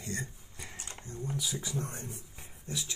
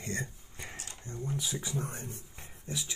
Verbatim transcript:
here. Uh, one six nine. Let's